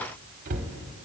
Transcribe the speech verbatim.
(no speech)